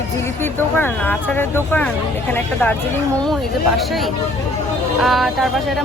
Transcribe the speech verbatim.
জিলিপির দোকান, আচারের দোকান, এখানে একটা দার্জিলিং মোমো এই যে পাশেই, আর তার পাশে একটা